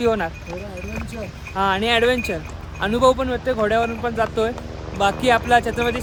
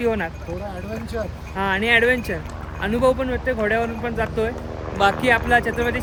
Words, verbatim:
होणार ॲडव्हेंचर. हां आणि ॲडव्हेंचर अनुभव पण भेटते, घोड्यावरून पण जातोय. बाकी आपला छत्रपती